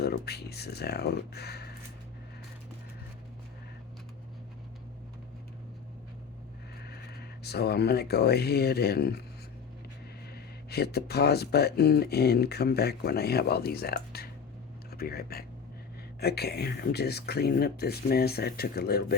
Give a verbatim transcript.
little pieces out. So I'm going to go ahead and hit the pause button and come back when I have all these out. I'll be right back. Okay, I'm just cleaning up this mess. I took a little bit